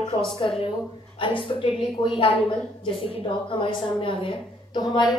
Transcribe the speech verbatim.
cross कर रहे हो, अनएक्सपेक्टेडली कोई एनिमल जैसे कि डॉग हमारे सामने आ गया, तो हमारे